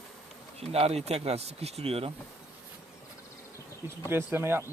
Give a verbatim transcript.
Şimdi arıyı tekrar sıkıştırıyorum. Hiçbir besleme yapmıyorum.